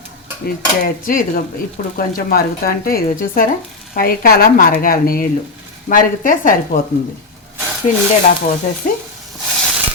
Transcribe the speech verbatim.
ఇచ్చేయచ్చు. ఇదిగో ఇప్పుడు కొంచెం మరుగుతుంటే ఇదిగో చూసారా, పైకి అలా మరగాలి, నీళ్ళు మరిగితే సరిపోతుంది. పిండి ఇలా పోసేసి